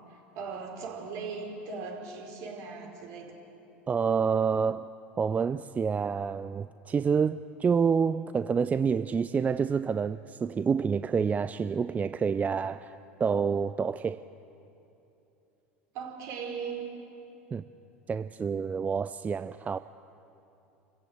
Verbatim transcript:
呃种类的局限啊之类的。呃，我们想，其实就可可能先没有局限那就是可能实体物品也可以呀，虚拟物品也可以呀，都都 OK。OK，嗯，这样子我想好。